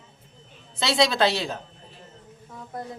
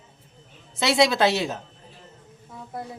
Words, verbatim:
सही सही बताइएगा। हाँ, पहले